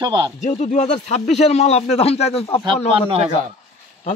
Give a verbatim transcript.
যেহেতু দুই হাজার ছাব্বিশের মাল আপনি দাম চাইছেন ছাপ্পান্ন হাজার টাকা।